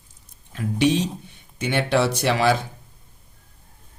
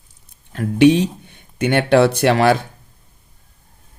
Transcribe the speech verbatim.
D তিনেরটা হচ্ছে আমার